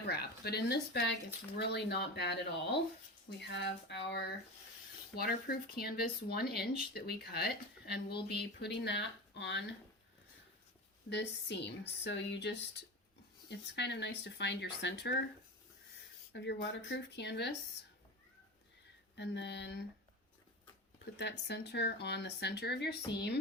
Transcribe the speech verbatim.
wrap. But in this bag, it's really not bad at all. We have our waterproof canvas one inch that we cut, and we'll be putting that on this seam. So you just, it's kind of nice to find your center of your waterproof canvas and then put that center on the center of your seam.